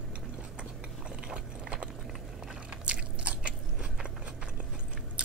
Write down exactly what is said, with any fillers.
(no speech)